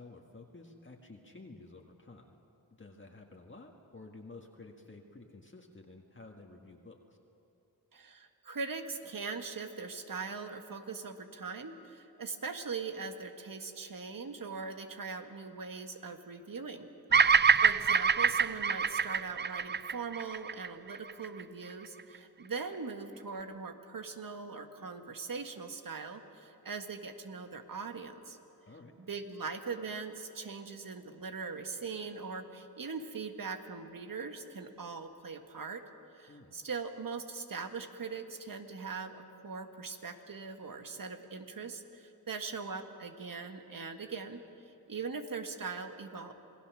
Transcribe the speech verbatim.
or focus actually changes over time. Does that happen a lot, or do most critics stay pretty consistent in how they review books? Critics can shift their style or focus over time, especially as their tastes change or they try out new ways of reviewing. For example, someone might start out writing formal, analytical reviews, then move toward a more personal or conversational style as they get to know their audience. All right. Big life events, changes in the literary scene, or even feedback from readers can all play a part. Hmm. Still, most established critics tend to have a core perspective or set of interests that show up again and again, even if their style evolves.